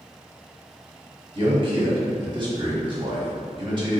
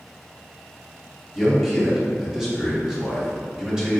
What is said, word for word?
Young Keenan, at this period of his life, even to